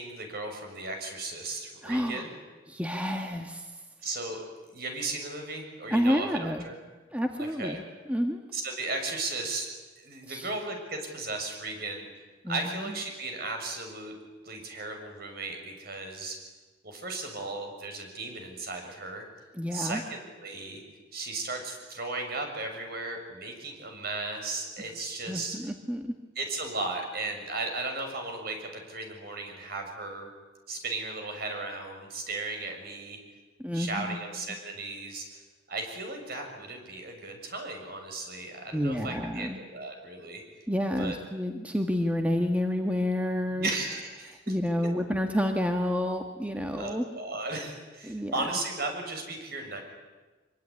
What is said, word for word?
the girl from The Exorcist, Regan. Yes. So, y have you seen the movie or I you know of it, I'm have. sure? Okay. Absolutely. Mhm. So, The Exorcist, the girl that gets possessed, Regan, I feel like Mhm. she'd be an absolutely terrible roommate because, well, first of all, there's a demon inside of her. Yeah. Secondly, she starts throwing up everywhere, making a mess. It's just it's a lot, and I I don't know if I wanna wake up at three in the morning and have her spinning her little head around, staring at me, shouting Mhm. obscenities. I feel like that wouldn't be a good time, honestly. I don't know if I could Yeah. handle that really, Yeah, but she would she'll be urinating everywhere, you know, whipping her tongue out, you Oh know. god. Yeah. Honestly, that would just be pure night